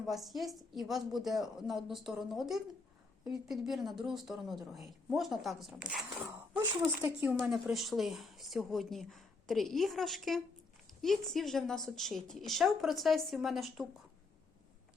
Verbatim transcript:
у вас є, і у вас буде на одну сторону один підбір, на другу сторону другий. Можна так зробити. Ось ось такі у мене прийшли сьогодні три іграшки. І ці вже в нас отшиті. І ще в процесі в мене штук